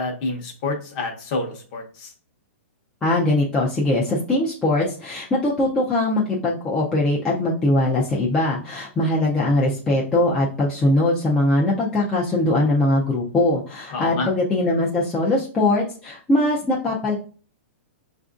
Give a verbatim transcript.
Sa team sports at solo sports? Ah, ganito. Sige, sa team sports, natututo kang makipag-cooperate at magtiwala sa iba. Mahalaga ang respeto at pagsunod sa mga napagkakasunduan ng mga grupo. Oo At nga. pagdating naman sa solo sports, mas napapal